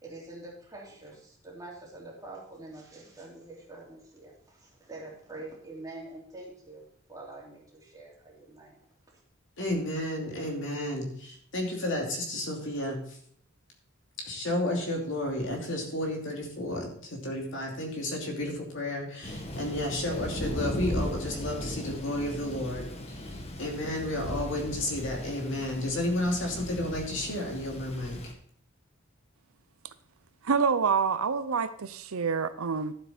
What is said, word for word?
It is in the precious, the matchless, and the powerful name of your Son, Yeshua Messiah, that I pray. Amen. And thank you for allowing me to share. I yield my hand. Amen. Amen. Thank you for that, Sister Sophia. Show us your glory. Exodus forty, thirty-four to thirty-five. Thank you. Such a beautiful prayer. And yes, show us your glory. We all would just love to see the glory of the Lord. Amen. We are all waiting to see that. Amen. Does anyone else have something they would like to share? I yield my mic. Hello, all. I would like to share um,